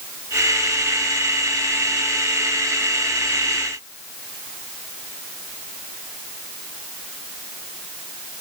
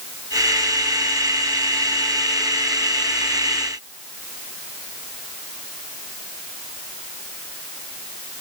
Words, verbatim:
(no speech)